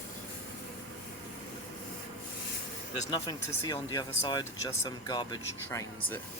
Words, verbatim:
There's nothing to see on the other side, just some garbage trains.